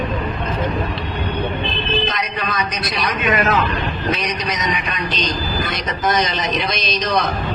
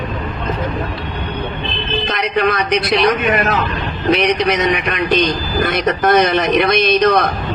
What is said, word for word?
కార్యక్రమ అధ్యక్షులు, వేదిక మీద ఉన్నటువంటి నాయకత్వం ఇరవై ఐదవ